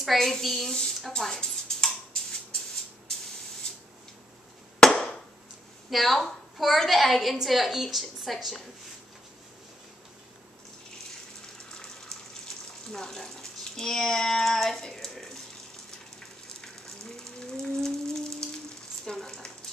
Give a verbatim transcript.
Spray the appliance. Now, pour the egg into each section. Not that much. Yeah, I figured. Still not that much.